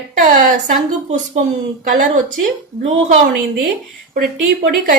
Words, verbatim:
సంగు పుష్పం కలర్ వచ్చి బ్లూగా ఉన్నింది. ఇప్పుడు టీ పొడి